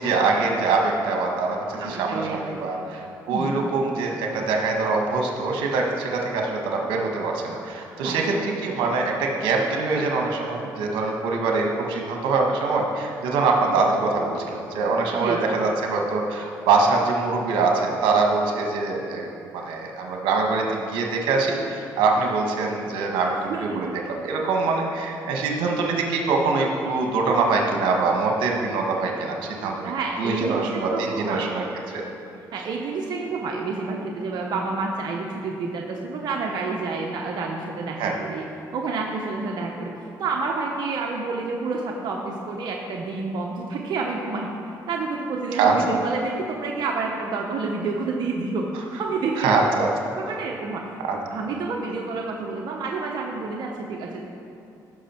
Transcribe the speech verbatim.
যে আগের যে আবেগটা বা তারা হচ্ছে যে সামনাসামনি বা ঐরকম যে একটা দেখায় তারা অভ্যস্ত সেটা সেটা থেকে আসলে তারা বের হতে পারছে না। তো সেক্ষেত্রে কি মানে একটা গ্যাপ তৈরি হয়ে যায় না অনেক সময়? যে ধরেন পরিবারে এরকম সিদ্ধান্ত হয় অনেক সময় যে ধরুন আপনার দাদির কথা বলছিলাম যে অনেক জি, সময় জি। দেখা যাচ্ছে হয়তো বাসার যে মুরব্বীরা আছে তারা হচ্ছে যে এ মানে আমরা গ্রামের বাড়িতে গিয়ে দেখে আসি। আর আপনি বলছেন যে না আমি তো ভিডিও করে দেখলাম। এরকম মানে এ সিদ্ধান্ত নিতে কি কখনো একটু দোটানা হয় কিনা বা মতের ভিন্নতা হয় কিনা সিদ্ধান্ত নিতে হ্যাঁ, দুই এই জেনারেশন জিনিসটা বা তিন কিন্তু হয়। জেনারেশন এর ক্ষেত্রে? হ্যাঁ, এই জিনিসটা কিন্তু হয় বেশিরভাগ ক্ষেত্রে যে বাবা-মা চায় যে ছুটির দিনটাতে আসলে গ্রামের বাড়ি যাই, দা দাদির সাথে দেখা হ্যাঁ, করি। ওখানে আত্মীয়স্বজনের সাথে দেখা করি। তো আমার হয় কি আমি বলি যে পুরো সপ্তাহ অফিস করি, একটা দিন বন্ধ থাকে আমি ঘুমাই। দাদি কিন্তু প্রতিদিন আমি আচ্ছা, ভিডিও কলে দেখি, তোমরা গিয়ে আবার একটা দরকার হলে ভিডিও কলে দিয়ে দিও। আমি দেখে নিব। আচ্ছা, আচ্ছা, ব্যাপারটা এরকম হয়। আচ্ছা। আমি তোমার ভিডিও কলের কথা বলি বা মাঝে, মাঝে আমি বলি যে আচ্ছা ঠিক আছে